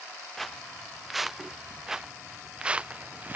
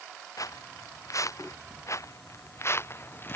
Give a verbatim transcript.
(no speech)